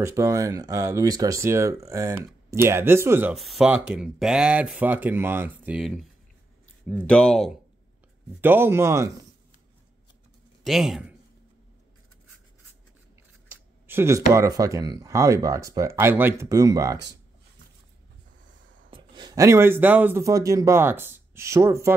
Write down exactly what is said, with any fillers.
Spelling, uh, Luis Garcia, and yeah, this was a fucking bad fucking month, dude. Dull. Dull month. Damn. Should've just bought a fucking hobby box, but I like the boom box. Anyways, that was the fucking box. Short fucking